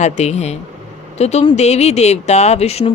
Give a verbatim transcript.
आते हैं। तो तुम देवी देवता विष्णु